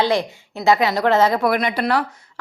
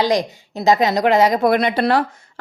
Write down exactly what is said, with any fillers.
అల్లే ఇందాక నన్ను కూడా అలాగే పొగిడినట్టున్నావు.